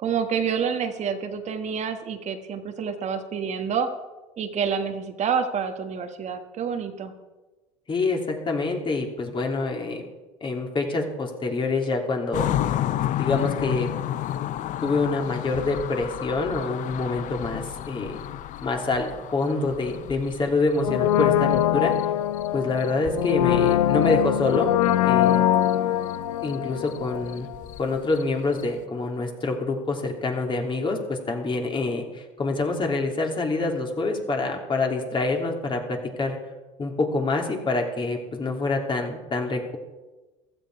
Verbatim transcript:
Como que vio la necesidad que tú tenías y que siempre se la estabas pidiendo y que la necesitabas para tu universidad. Qué bonito. Sí, exactamente. Y pues bueno, eh, en fechas posteriores, ya cuando digamos que tuve una mayor depresión o un momento más, eh, más al fondo de, de mi salud emocional por esta ruptura, pues la verdad es que me, no me dejó solo, eh, incluso con, con otros miembros de como nuestro grupo cercano de amigos, pues también eh, comenzamos a realizar salidas los jueves para, para distraernos, para platicar un poco más y para que pues no fuera tan, tan recu-